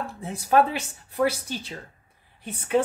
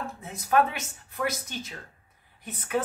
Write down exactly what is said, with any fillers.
his father's first teacher, his cousin